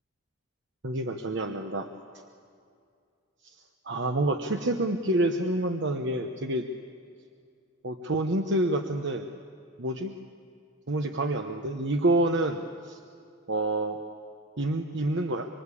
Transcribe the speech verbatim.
향기가 전혀 안 난다. 아, 뭔가 출퇴근길에 사용한다는 게 되게 어, 좋은 힌트 같은데, 뭐지? 도무지 감이 안 오는데? 이거는, 어, 입, 입는 거야?